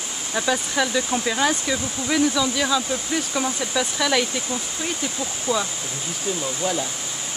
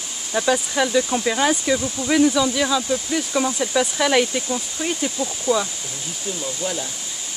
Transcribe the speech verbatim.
la passerelle de Camperrin. Est-ce que vous pouvez nous en dire un peu plus comment cette passerelle a été construite et pourquoi? Justement, voilà.